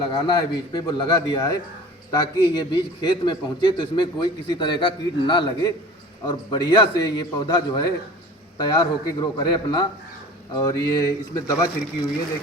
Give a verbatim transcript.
लगाना है बीज पे वो लगा दिया है ताकि ये बीज खेत में पहुँचे तो इसमें कोई किसी तरह का कीट ना लगे और बढ़िया से ये पौधा जो है तैयार होकर ग्रो करे अपना। और ये इसमें दवा छिड़की हुई है।